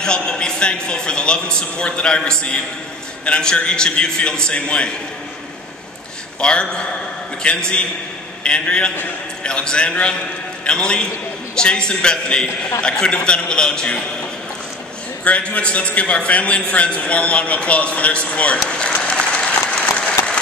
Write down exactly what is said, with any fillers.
help but be thankful for the love and support that I received, and I'm sure each of you feel the same way. Barb, Mackenzie, Andrea, Alexandra, Emily, Chase, and Bethany, I couldn't have done it without you. Graduates, let's give our family and friends a warm round of applause for their support.